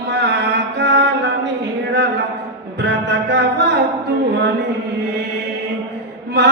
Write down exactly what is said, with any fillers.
మా కాల నీడల బ్రతకవద్దు అని